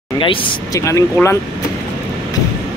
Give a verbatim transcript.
Guys, cek natin kulant.